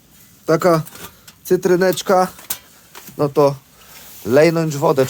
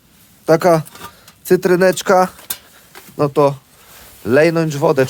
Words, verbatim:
taka cytryneczka, no to lejnąć wodę